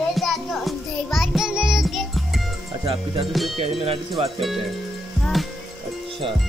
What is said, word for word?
बात करने लगे। अच्छा, आपके चाचू सिर्फ मराठी से बात करते हैं? हाँ। अच्छा।